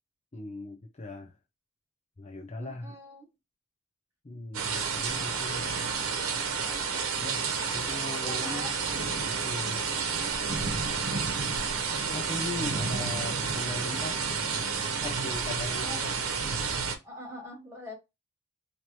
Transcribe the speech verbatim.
Mmm, gitu ya. Nah, ya udahlah. Mhm. Mmm, jadinya gitu. Udah, itu ngomong-ngomong Iya. mhm. Aku ini ada bercanda bentar, entar dikabarin lagi Iya. deh. Heeh heeh, boleh.